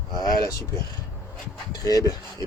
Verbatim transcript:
Voilà, super. Très bien. Et